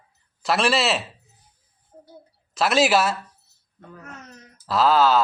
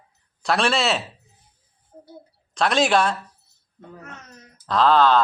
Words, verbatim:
चांगली नाही आहे, चांगली आहे का? हा.